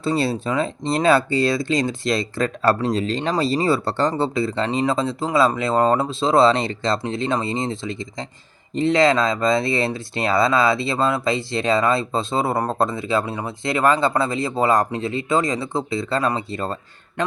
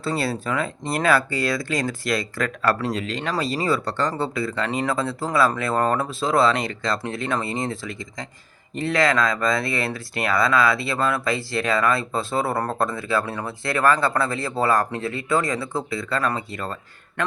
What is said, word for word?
தூங்கி எழுந்திரிச்சோன்னே நீ என்ன அக்கு எதுக்குள்ளே எழுந்திரிச்சியா எக்ரெட் அப்படின்னு சொல்லி நம்ம இனி ஒரு பக்கம் கூப்பிட்டுருக்கேன். நீ இன்னும் கொஞ்சம் தூங்கலாம்லே, உடம்பு சோர்வாக தானே இருக்குது அப்படின்னு சொல்லி நம்ம இனி வந்து சொல்லிக்கிருக்கேன். இல்லை நான் இப்போ அதிகம் எழுந்திரிச்சிட்டேன், அதான் நான் அதிகமான பயிற்சி சரி, அதனால் இப்போ சோர்வு ரொம்ப குறைஞ்சிருக்கு அப்படின்னு சொல்லும்போது சரி வாங்க அப்போ நான் வெளியே போகலாம் அப்படின்னு சொல்லி டோனி வந்து கூப்பிட்டுருக்கா நம்ம ஹீரோவை. நம்ம